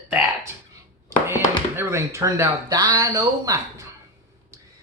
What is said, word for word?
that. And everything turned out dynamite.